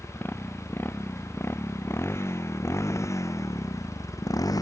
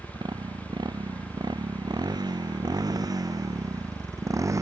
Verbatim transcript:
(no speech)